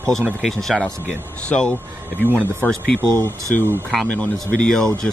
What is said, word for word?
post notification shout outs again. So if you're one of the first people to comment on this video, just